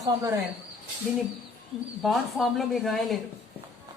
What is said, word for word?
ఫామ్లో రాయాలి, దీన్ని బాండ్ ఫామ్లో మీరు రాయలేరు.